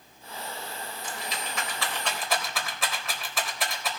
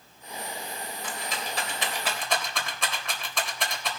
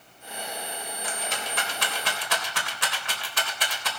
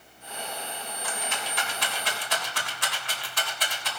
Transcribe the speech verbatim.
(no speech)